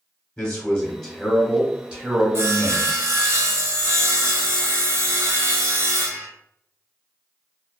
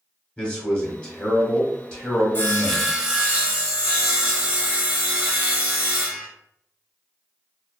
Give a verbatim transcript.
This was a terrible, terrible name.